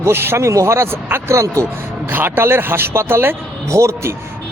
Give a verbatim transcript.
গোস্বামী মহারাজ আক্রান্ত, ঘাটালের হাসপাতালে ভর্তি।